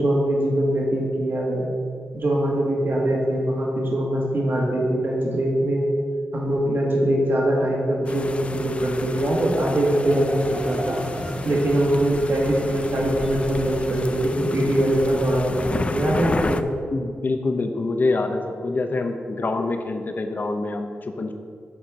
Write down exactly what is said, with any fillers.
जो अपने जीवन व्यतीत किया है, जो हमारे विद्यालय थे वहाँ पे जो मस्ती मारते थे लंच ब्रेक में, हम लोग लंच ब्रेक ज़्यादा टाइम तक नहीं कंटिन्यू करते थे, याद है आधे घंटे या एक घंटा था, लेकिन हम लोग पैंतीस मिनट चालीस मिनट में लंच करते थे तो पीटी वाले का दौड़ाते थे, याद है आपको? बिल्कुल, बिल्कुल, मुझे याद है सब कुछ। जैसे हम ग्राउंड में खेलते थे, ग्राउंड में हम छुपन छुपाई